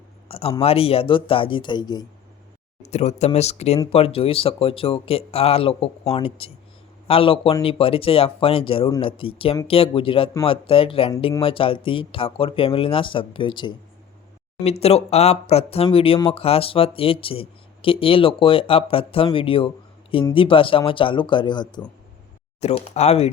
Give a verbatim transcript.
અમારી યાદો તાજી થઈ ગઈ. મિત્રો, તમે સ્ક્રીન પર જોઈ શકો છો કે આ લોકો કોણ છે. આ લોકોની પરિચય આપવાની જરૂર નથી કેમ કે ગુજરાતમાં અત્યારે ટ્રેન્ડિંગમાં ચાલતી ઠાકોર ફેમિલીના સભ્યો છે. મિત્રો, આ પ્રથમ વિડીયોમાં ખાસ વાત એ છે કે એ લોકોએ આ પ્રથમ વિડીયો હિન્દી ભાષામાં ચાલુ કર્યો હતો. મિત્રો, આ વિડીયો